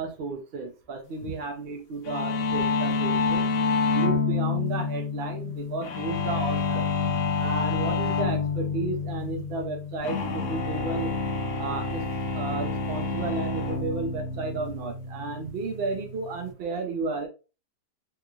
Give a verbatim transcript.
sources. Firstly, we have need to the check the sources. Look beyond the headlines because who's the author and what is the expertise and is the website reputable, uh, is uh, responsible and reputable website or not. And be very to unfair you are